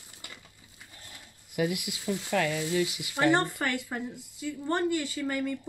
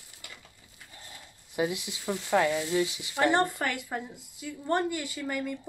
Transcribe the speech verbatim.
So this is from Freya, Lucy's friend. I love Freya's presents. One year she made me